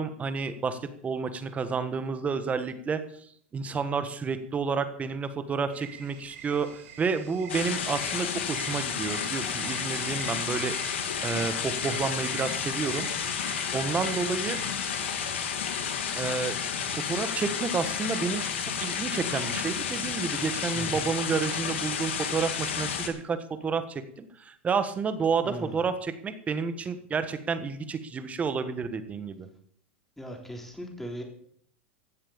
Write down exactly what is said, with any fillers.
Hani, basketbol maçını kazandığımızda özellikle insanlar sürekli olarak benimle fotoğraf çekilmek istiyor ve bu benim aslında çok hoşuma gidiyor. Biliyorsun İzmirliyim ben, böyle, eee, pohpohlanmayı biraz seviyorum. Ondan dolayı Eee, fotoğraf çekmek aslında benim çok ilgimi çeken bir şeydi. Dediğim gibi geçen gün babamın garajında bulduğum fotoğraf makinesiyle birkaç fotoğraf çektim ve aslında doğada Anladım. fotoğraf çekmek benim için gerçekten ilgi çekici bir şey olabilir dediğin gibi. Ya kesinlikle öyle.